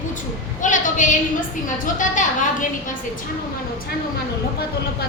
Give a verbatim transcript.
પૂછું. ઓલા તો બે એની મસ્તીમાં જોતા હતા, વાઘ એની પાસે છાનો માનો છાનો માનો લપાતો લપાતો